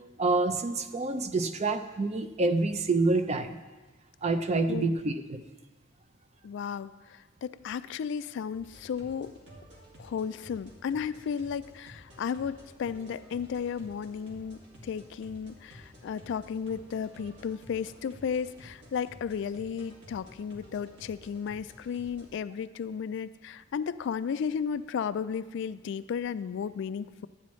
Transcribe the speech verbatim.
Uh, since phones distract me every single time I try to be Oh, creative. wow. That actually sounds so wholesome. And I feel like I would spend the entire morning taking, uh, talking with the people face to face, like really talking without checking my screen every two minutes. And the conversation would probably feel deeper and more meaningful.